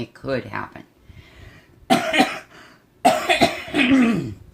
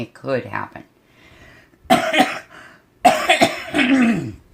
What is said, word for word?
It could happen.